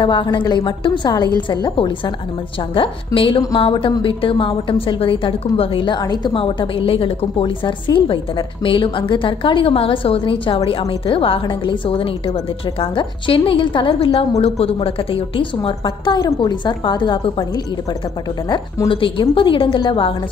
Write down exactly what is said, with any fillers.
வாகனங்களை மட்டும் சாலையில் செல்ல போலீசார் அனுமதிச்சாங்க. மேலும் மாவட்டம் விட்டு மாவட்டம் செல்வதை தடுக்கும் வகையில் அனைத்து மாவட்ட எல்லைகளுக்கும் போலீசார் சீல் வைத்தனர். மேலும் அங்கு தற்காலிகமாக சோதனை சாவடி அமைத்து வாகனங்களை சோதனையிட்டு வந்துட்டு இருக்காங்க. சென்னையில் தளர்வில்லா முழு பொது முடக்கத்தையொட்டி சுமார் பத்தாயிரம் போலீசார் பாதுகாப்பு பணியில் ஈடுபடுத்தப்பட்டுள்ளனர். முன்னூத்தி எண்பது இடங்கள்ல வாகன